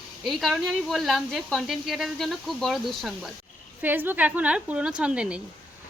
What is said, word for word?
এই কারণে আমি বললাম যে কন্টেন্ট ক্রিয়েটারদের জন্য খুব বড় দুঃসংবাদ, ফেসবুক এখন আর পুরনো ছন্দে নেই।